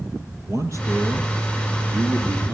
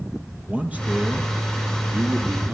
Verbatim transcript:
Once there, you will be